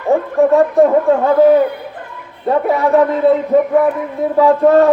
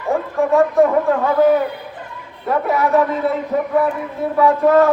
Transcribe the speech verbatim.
ঐক্যবদ্ধ হতে হবে যাতে আগামীর এই ফেব্রুয়ারির নির্বাচন